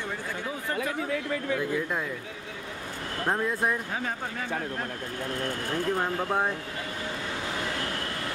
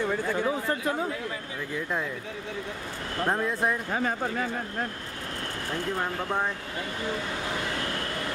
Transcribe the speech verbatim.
अरे गेट है मैम, ये साइड मैम, यहाँ पर ma'am. Thank you ma'am, bye bye.